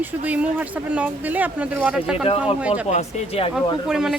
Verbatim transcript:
শুধু ইমো হোয়াটসঅ্যাপে নক দিলে আপনাদের অর্ডারটা কনফার্ম হয়ে যাবে। অল্প পরিমাণে